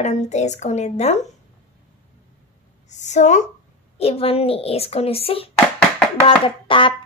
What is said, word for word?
అంతా వేసుకొనిద్దాం. సో ఇవన్నీ వేసుకొనేసి బాగా ట్యాప్